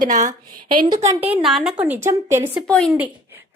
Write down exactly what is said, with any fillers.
ఎందుకంటే నాన్నకు నిజం తెలిసిపోయింది.